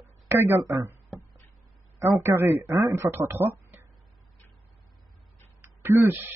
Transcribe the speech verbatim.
K égale un. un au carré, un, une fois trois, trois. Plus